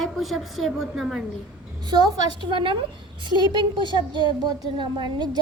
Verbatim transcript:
Push-ups చేయబోతున్నామండి. So first మనం sleeping push up చేయబోతున్నామండి.